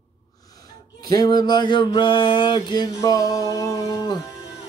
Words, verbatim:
Came in like a wrecking ball.